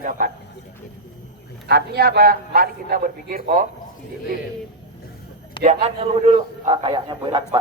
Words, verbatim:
dapat. Artinya apa? Mari kita berpikir positif. Jangan ngeluh dulu, ah, kayaknya berat Pak.